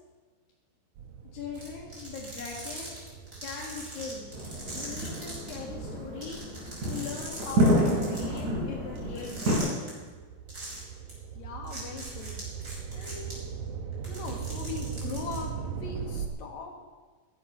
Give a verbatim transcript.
Children, the dragon can be killed. We need a scary story to learn how to behave in the real world. Yeah, well said. You know, so we grow up, we stop